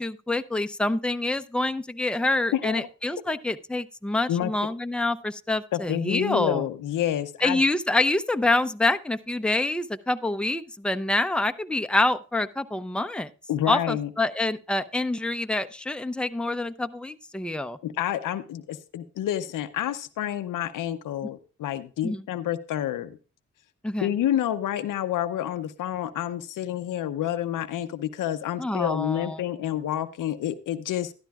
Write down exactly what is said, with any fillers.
too quickly, something is going to get hurt, and it feels like it takes much longer now for stuff Stuff to to heal. heal. Yes, It I used I used to bounce back in a few days, a couple weeks, but now I could be out for a couple months off of Right. a an a injury that shouldn't take more than a couple weeks to heal. I I'm s listen, I sprained my ankle, like, Mhm. December third. Do Okay. you know right now while we're on the phone, I'm sitting here rubbing my ankle because I'm still Aw. limping and walking. It it just